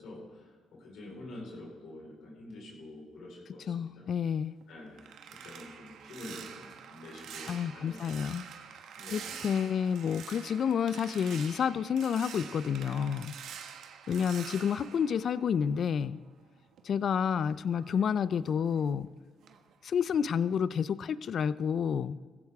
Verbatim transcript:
그래서 어 굉장히 혼란스럽고 약간 힘드시고 그러실 것 그쵸. 같습니다. 예. 네. 그때는 좀 힘을 좀 내시고 아 감사해요. 그렇게 뭐 그래서 지금은 사실 이사도 생각을 하고 있거든요. 왜냐하면 지금은 학군지에 살고 있는데 제가 정말 교만하게도 승승장구를 계속 할 줄 알고